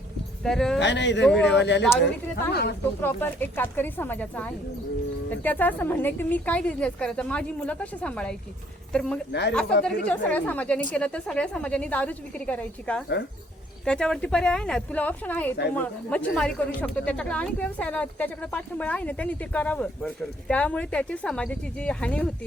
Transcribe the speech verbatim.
तर दारू विक्रेता आहे तो प्रॉपर एक कातकरी समाजाचा आहे. तर त्याचं असं म्हणणं आहे की मी काय बिझनेस करायचा, माझी मुलं कशी सांभाळायची. तर मग असं जर विचार सगळ्या समाजाने केलं तर सगळ्या समाजाने दारूच विक्री करायची का. त्याच्यावरती पर्याय आहे ना, तुला ऑप्शन आहे, तू मच्छीमारी करू शकतो, त्याच्याकडे अनेक व्यवसायाला त्याच्याकडे पाठबळ आहे ना, त्यांनी ते करावं. त्यामुळे त्याची समाजाची जी हानी होती